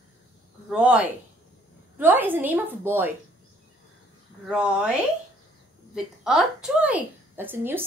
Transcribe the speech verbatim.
Roy. Roy is the name of a boy. Roy with a toy. That's a new